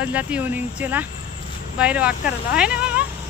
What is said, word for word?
आज लाती हुनुहुन्छ होला बाहिर वाक्कर होला हैन मामा